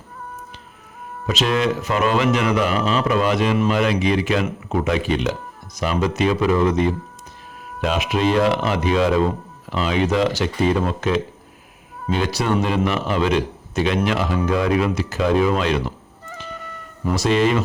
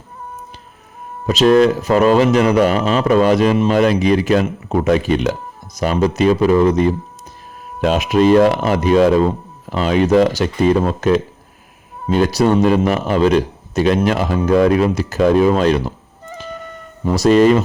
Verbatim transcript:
പക്ഷേ ഫറോവൻ ജനത ആ പ്രവാചകന്മാരെ അംഗീകരിക്കാൻ കൂട്ടാക്കിയില്ല. സാമ്പത്തിക പുരോഗതിയും രാഷ്ട്രീയ അധികാരവും ആയുധ ശക്തിയിലുമൊക്കെ മികച്ചു നിന്നിരുന്ന അവർ തികഞ്ഞ അഹങ്കാരികളും ധിക്കാരികളുമായിരുന്നു. മൂസയെയും